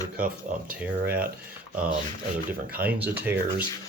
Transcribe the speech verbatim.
cuff um, tear at. Um, are there different kinds of tears?